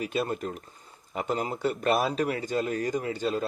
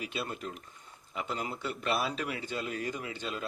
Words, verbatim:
വിൽക്കാൻ പറ്റുള്ളൂ. അപ്പോൾ നമുക്ക് ബ്രാൻഡ് മേടിച്ചാലോ ഏത് മേടിച്ചാലോ ഒരു